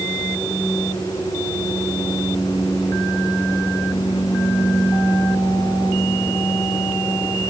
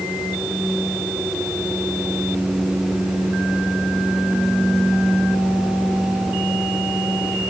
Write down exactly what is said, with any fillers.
(no speech)